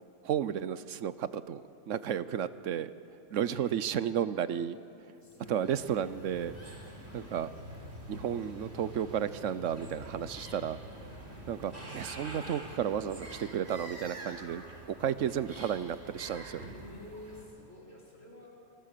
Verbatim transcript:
ホームレスの方と仲良くなって路上で一緒に飲んだり、あとはレストランでなんか日本の東京から来たんだみたいな話したら、なんかえそんな遠くからわざわざ来てくれたのみたいな感じでお会計全部タダになったりしたんですよ。